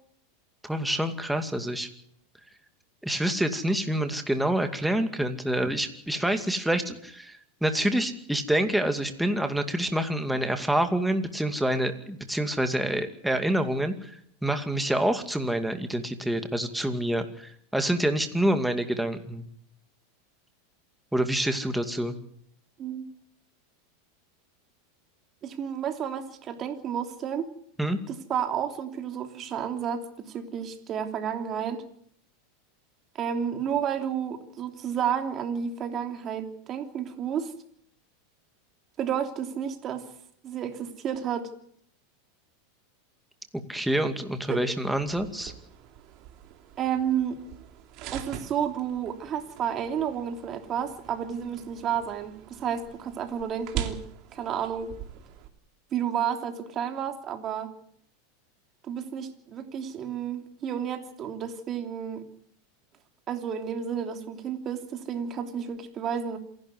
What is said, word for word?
Boah, das ist schon krass. Also ich, ich wüsste jetzt nicht, wie man das genau erklären könnte. Aber ich, ich weiß nicht, vielleicht, natürlich, ich denke, also ich bin, aber natürlich machen meine Erfahrungen beziehungsweise, beziehungsweise Erinnerungen machen mich ja auch zu meiner Identität, also zu mir. Also es sind ja nicht nur meine Gedanken. Oder wie stehst du dazu? Hm. Ich weiß mal, was ich gerade denken musste. Hm? Das war auch so ein philosophischer Ansatz bezüglich der Vergangenheit. Ähm, nur weil du sozusagen an die Vergangenheit denken tust, bedeutet es nicht, dass sie existiert hat. Okay, und unter welchem Ansatz? Ähm, Es ist so, du hast zwar Erinnerungen von etwas, aber diese müssen nicht wahr sein. Das heißt, du kannst einfach nur denken, keine Ahnung, wie du warst, als du klein warst, aber du bist nicht wirklich im Hier und Jetzt und deswegen, also in dem Sinne, dass du ein Kind bist, deswegen kannst du nicht wirklich beweisen,